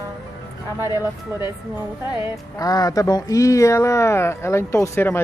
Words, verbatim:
A amarela floresce numa outra época. Ah, tá bom. E ela, ela entolceira mais